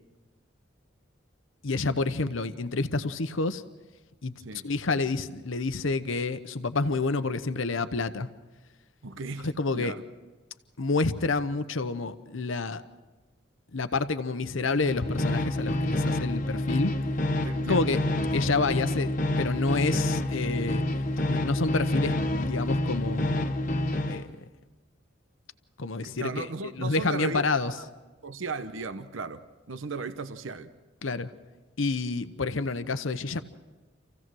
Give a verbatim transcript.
y ella, por ejemplo, entrevista a sus hijos y sí. su hija le dice, le dice que su papá es muy bueno porque siempre le da plata. Okay. Entonces como que claro. muestra mucho como la, la parte como miserable de los personajes a los que les hacen el perfil. Como que ella va y hace, pero no es, eh, no son perfiles, digamos, como, eh, como decir claro, que no, no son, los no dejan de bien parados. Social, digamos, claro. No son de revista social. Claro. Y, por ejemplo, en el caso de Gilla,